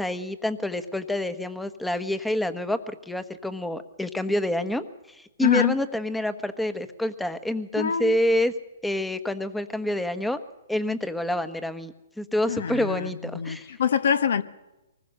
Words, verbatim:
Ahí tanto la escolta le decíamos la vieja y la nueva, porque iba a ser como el cambio de año, y mi Ajá. hermano también era parte de la escolta. Ah. Entonces, eh, cuando fue el cambio de año, él me entregó la bandera a mí. Estuvo súper Ah, bonito. o sea, tú eras el ban